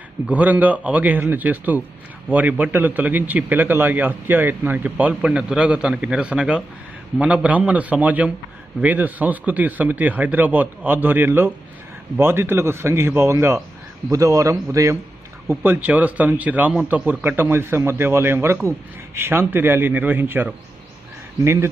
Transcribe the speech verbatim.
ఘోరంగా అవహేళన చేస్తూ వారి బట్టలు తొలగించి పిలకలాగి హత్యాయత్నానికి పాల్పడిన దురాగతానికి నిరసనగా మన బ్రాహ్మణ సమాజం వేద సంస్కృతి సమితి హైదరాబాద్ ఆధ్వర్యంలో బాధితులకు సంఘీభావంగా బుధవారం ఉదయం ఉప్పల్ చౌరస్తా నుంచి రామంతాపూర్ కట్టమైసమ్మ దేవాలయం వరకు శాంతి ర్యాలీ నిర్వహించారు. నిందితులు